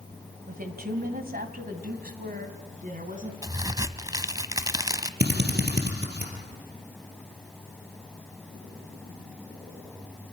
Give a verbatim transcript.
Within two minutes after the dukes were, yeah, it wasn't.